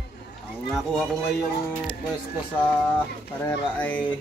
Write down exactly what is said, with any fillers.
Ang nakuha ko ngayong pwesto sa karera ay